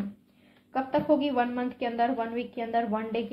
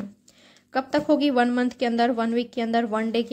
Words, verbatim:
कब तक होगी? वन मंथ के अंदर, वन वीक के अंदर, वन डे के